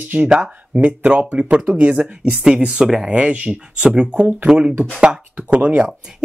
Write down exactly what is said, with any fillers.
da metrópole portuguesa esteve sob a égide, sobre o controle do Pacto Colonial.